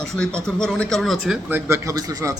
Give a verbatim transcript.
আসলে এই পাথর হওয়ার অনেক কারণ আছে, অনেক ব্যাখ্যা বিশ্লেষণ আছে।